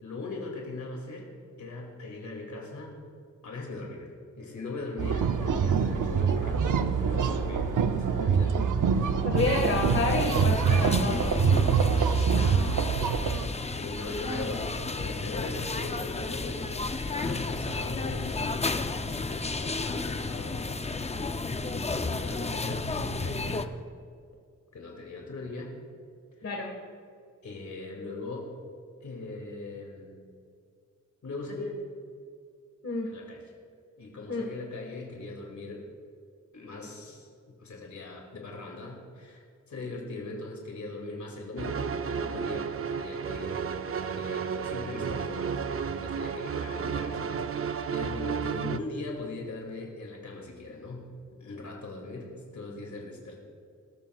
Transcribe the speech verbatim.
Lo único que atinaba a hacer era a llegar a mi casa, a veces me dormía. Y si no me dormía, voy a trabajar y que no tenía otro día. Claro. Eh, luego, eh, luego salí mm. a la calle. Y como mm. salí a la calle, quería dormir más, o sea, salía de parranda, salía a divertirme, entonces quería dormir más el domingo. Un día podía quedarme en la cama siquiera, ¿no? Un rato a dormir, todos los días era visitar.